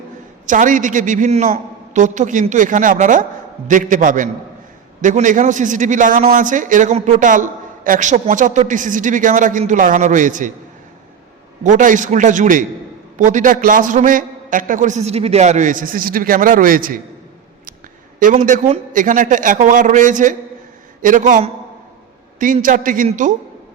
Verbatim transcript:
চারিদিকে বিভিন্ন তথ্য কিন্তু এখানে আপনারা দেখতে পাবেন। দেখুন এখানেও সিসিটিভি লাগানো আছে, এরকম টোটাল একশো পঁচাত্তরটি সিসিটিভি ক্যামেরা কিন্তু লাগানো রয়েছে গোটা স্কুলটা জুড়ে। প্রতিটা ক্লাসরুমে একটা করে সিসিটিভি দেওয়া রয়েছে, সিসিটিভি ক্যামেরা রয়েছে। এবং দেখুন এখানে একটা অ্যাকোয়াগার্ড রয়েছে, এরকম তিন চারটি কিন্তু